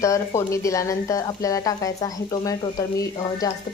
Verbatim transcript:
तर फोडणी दिल्यानंतर आपल्याला टाकायचं आहे टोमॅटो. तर मी जास्त